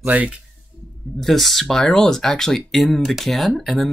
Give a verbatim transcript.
Like, the spiral is actually in the can, and then